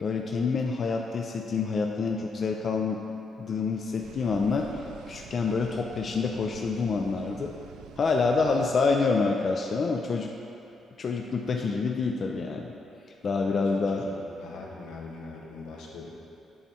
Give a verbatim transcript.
böyle kendimi en hayatta hissettiğim, hayattan en çok zevk aldığımı hissettiğim anlar küçükken böyle top peşinde koşturduğum anlardı. Hala da halı saha oynuyorum arkadaşlar ama çocuk çocukluktaki gibi değil tabii yani. Daha biraz daha